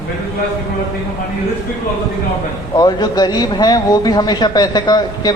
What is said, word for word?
Middle class people are thinking money, rich people also thinking of money. और जो गरीब हैं वो भी हमेशा पैसे का के